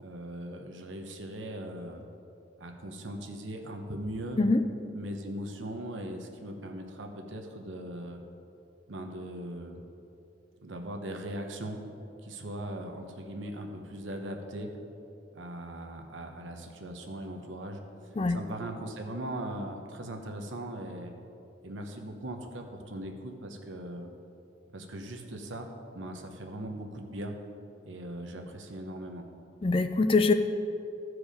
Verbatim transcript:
heu, je réussirai, heu, à conscientiser un peu mieux Mmh mh. mes émotions et ce qui me permettra peut-être de, ben, de d'avoir des réactions qui soient, heu, entre guillemets «un peu plus adaptées» à à à la situation et l'entourage. Ça me Ouais. paraît un conseil vraiment, heu, très intéressant et et merci beaucoup en tout cas pour ton écoute parce que parce que juste ça, ben, ça fait vraiment beaucoup de bien et heu, j'apprécie énormément. Bah, écoute, je